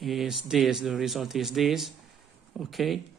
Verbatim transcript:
is this, the result is this, okay?